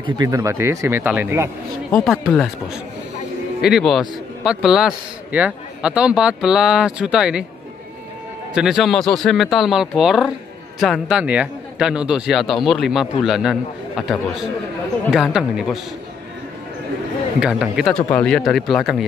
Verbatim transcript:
Lagi pinten berarti si metal ini? Oh, empat belas, Bos. Ini, Bos, empat belas ya, atau empat belas juta ini. Jenisnya masuk si metal Malbor jantan ya, dan untuk si atau umur lima bulanan ada, Bos. Ganteng ini, Bos. Ganteng. Kita coba lihat dari belakang ya.